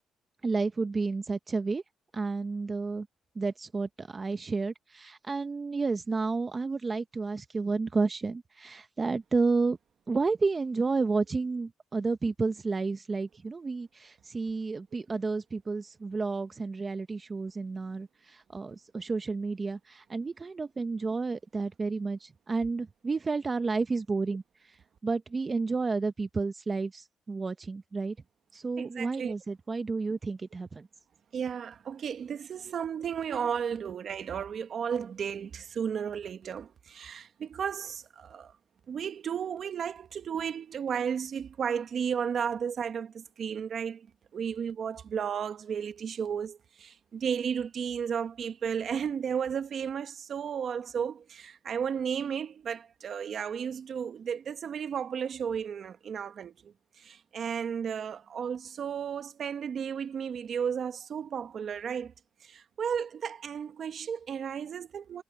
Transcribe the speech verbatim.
life would be in such a way. And uh, that's what I shared. And yes, now I would like to ask you one question, that uh, why we enjoy watching other people's lives, like you know we see pe- others people's vlogs and reality shows in our uh, s- social media, and we kind of enjoy that very much, and we felt our life is boring, but we enjoy other people's lives watching, right? So why Exactly. is it, why do you think it happens? Yeah, okay, this is something we all do, right? Or we all did sooner or later. Because uh, we do, we like to do it while sit quietly on the other side of the screen, right? We, we watch blogs, reality shows, daily routines of people, and there was a famous show also. I won't name it, but uh, yeah, we used to, that, that's a very popular show in in our country. And uh, also spend a day with me videos are so popular, right? Well, the end question arises that why